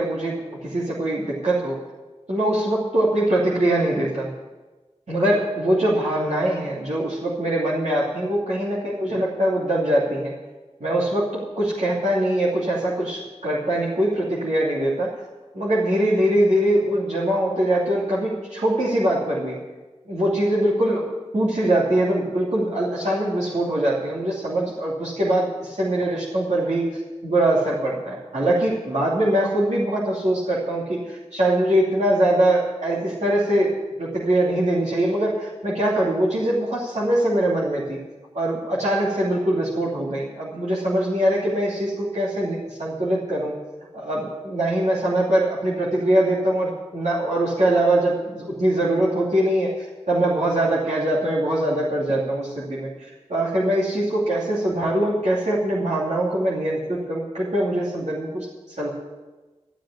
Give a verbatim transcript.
मुझे किसी से कोई दिक्कत हो, तो मैं उस वक़्त तो अपनी प्रतिक्रिया नहीं देता। मगर वो जो भावनाएँ हैं, जो उस वक़्त मेरे मन में आती हैं, वो कहीं न कहीं मुझे लगता है वो दब जाती हैं। मैं उस वक़्त तो कुछ कहता नहीं या कुछ ऐसा कुछ करता नहीं, कोई प्रतिक्रिया नहीं देता। मगर धीरे, धीरे, धीरे वो जमा होते जाते हैं और कभी छोटी-सी बात पर भी वो चीज़ें बिल्कुल टूट-सी जाती है, तो बिल्कुल अ, अचानक विस्फोट हो जाती है। मुझे समझ और उसके बाद इससे मेरे रिश्तों पर भी बुरा असर पड़ता है। हालाँकि बाद में मैं खुद भी बहुत अफ़सोस करता हूँ कि शायद मुझे इतना ज़्यादा अ, इस तरह से प्रतिक्रिया नहीं देनी चाहिए, मगर मैं क्या करूँ? वो चीज़ें बहुत समय से मेरे मन में थी और अचानक से बिल्कुल विस्फोट हो गई। अब मुझे समझ नहीं आ रहा है कि मैं इस चीज़ को कैसे नि संतुलित करूँ? अब ना ही मैं समय पर अपनी प्रतिक्रिया देता हूँ और ना और उसके अलावा जब उतनी ज़रूरत होती नहीं है, तब मैं बहुत ज़्यादा कह जाता हूँ या बहुत ज़्यादा कर जाता हूँ उस स्थिति में। तो आखिर मैं इस चीज़ को कैसे सुधारूँ और कैसे अपनी भावनाओं को मैं नियंत्रित करूँ? कृपया मुझे इस संदर्भ में कुछ सलाह